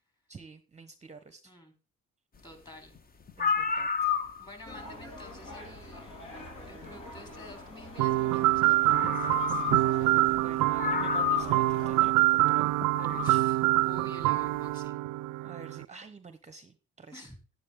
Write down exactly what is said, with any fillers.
Sí, me inspira el resto. Mm, total. Es verdad. Bueno, mándame entonces el, el producto de este dos que me envías porque no sé Bueno, y me mandas fotito de lo que compró. Uy, el Everboxing. A ver si. Ay, marica, sí, rezo.